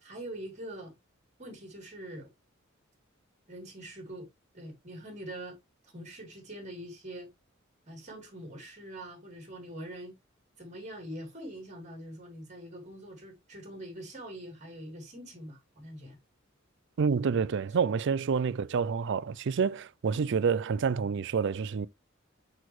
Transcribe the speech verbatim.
还有一个问题就是人情世故，对你和你的同事之间的一些呃相处模式啊，或者说你为人怎么样，也会影响到，就是说你在一个工作之之中的一个效益，还有一个心情吧，我感觉。嗯，对对对，那我们先说那个交通好了。其实我是觉得很赞同你说的，就是